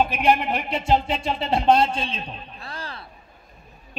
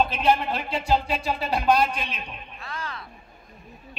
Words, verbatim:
कटिया में ढोक के चलते चलते धनबाद चल तो